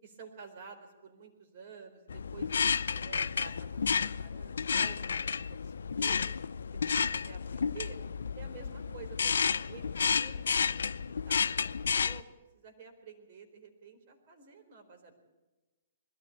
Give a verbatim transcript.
que são casadas por muitos anos, depois é a mesma coisa, precisa reaprender, de repente, a fazer novas amizades.